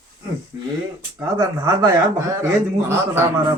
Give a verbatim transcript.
का करणार भाई यार, बहुत तेज मुंह था हमारा।